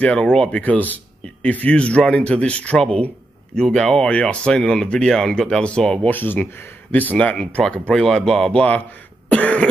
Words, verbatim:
out all right, because if you run into this trouble, you'll go, oh yeah, I've seen it on the video and got the other side washers and this and that and truck and preload, blah, blah.